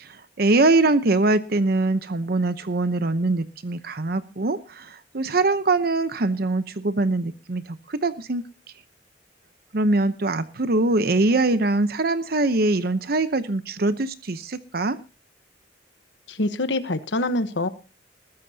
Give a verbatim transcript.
에이아이랑 대화할 때는 정보나 조언을 얻는 느낌이 강하고 또 사람과는 감정을 주고받는 느낌이 더 크다고 생각해. 그러면 또 앞으로 에이아이랑 사람 사이에 이런 차이가 좀 줄어들 수도 있을까? 기술이 발전하면서